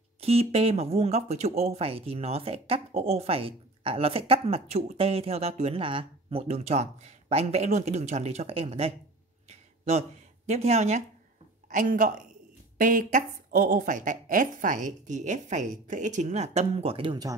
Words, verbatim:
Khi P mà vuông góc với trụ O phẩy thì nó sẽ cắt O O phẩy, à, nó sẽ cắt mặt trụ T theo giao tuyến là một đường tròn. Và anh vẽ luôn cái đường tròn đấy cho các em ở đây. Rồi, tiếp theo nhé. Anh gọi P cắt O O phẩy tại S phẩy thì S phẩy sẽ chính là tâm của cái đường tròn